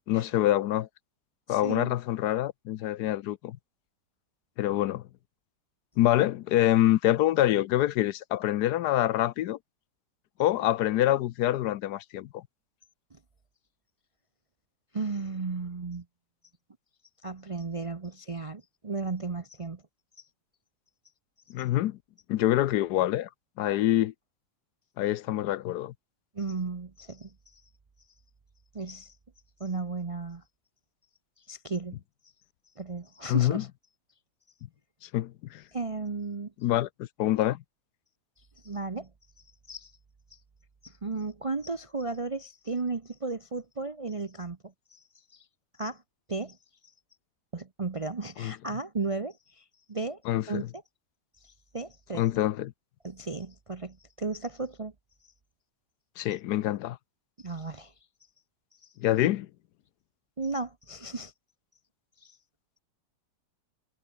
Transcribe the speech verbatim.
No sé, de alguna, por alguna Sí. razón rara pensaba que tenía truco. Pero bueno. Vale, em, te voy a preguntar yo, ¿qué prefieres? ¿Aprender a nadar rápido o aprender a bucear durante más tiempo? Mm, aprender a bucear durante más tiempo. Ujú. Yo creo que igual, ¿eh? Ahí, ahí estamos de acuerdo. Mm, sí, es una buena skill, creo. Ujú. Sí. Em, Vale, pues pregúntame. vale. Mm, ¿Cuántos jugadores tiene un equipo de fútbol en el campo? A, B, mm, perdón, Once. A, nueve, B, Once. once, C, Once, trece. once. Sí, correcto. ¿Te gusta el fútbol? Sí, me encanta. Ah, vale. ¿Y a ti? No.